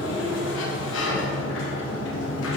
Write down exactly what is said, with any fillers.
(no speech)